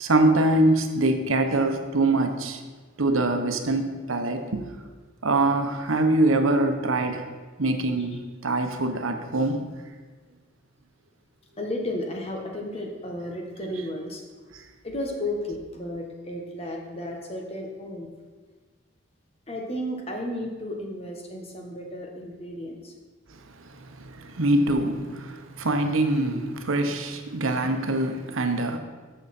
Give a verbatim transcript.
Sometimes they cater too much to the Western palate. Uh, have you ever tried making Thai food at home? A little. I have attempted a red curry once. It was okay, but it lacked that certain oomph. I think I need to invest in some better ingredients. Me too. Finding fresh galangal and uh,